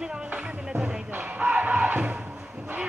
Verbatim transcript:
కావాలన్నా వీళ్ళతో అయితే